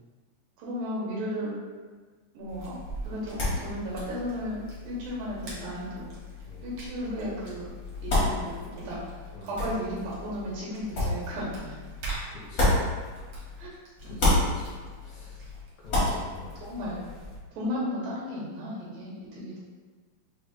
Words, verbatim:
그러면 위례를 뭐 그랬잖아. 저는 내가 떼돈을 일주일만에 낸다 해도 일주일 후에 그 일이 나 과거에서 일이 바꿔놓으면 지금 되니까. 정말 돈만 보다 다른 게 있나? 이게